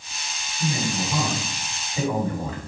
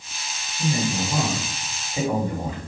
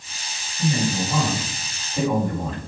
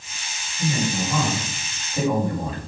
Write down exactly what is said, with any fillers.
And then move on, take all the water.